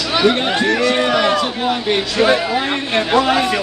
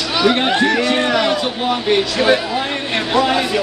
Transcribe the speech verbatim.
We got two teammates of Long Beach, Ryan and Brian.